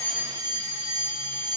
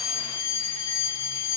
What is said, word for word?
(no speech)